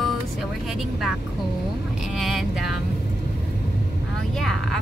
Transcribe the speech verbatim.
So we're heading back home, and um, uh, yeah.